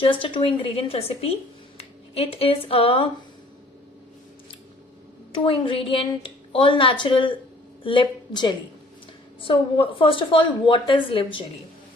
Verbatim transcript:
just a two ingredient recipe. It is a two ingredient all natural lip jelly. So first of all, what is lip jelly?